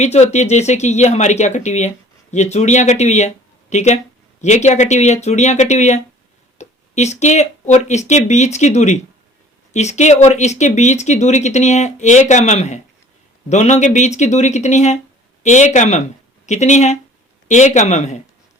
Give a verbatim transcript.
Pitch होती है जैसे कि ये हमारी क्या कटी हुई है, ये चूड़ियां कटी हुई है, ठीक है, ये क्या कटी हुई है, चूड़ियां कटी हुई है। तो इसके और इसके बीच की दूरी, इसके और इसके बीच की दूरी कितनी है, एक एम एम है। दोनों के बीच की दूरी कितनी है, एक एम एम, कितनी है, एक एम एम है।